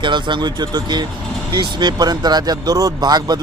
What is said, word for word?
सांगू इच्छितो की तीस मे पर्यंत राज्यात दररोज भाग बदल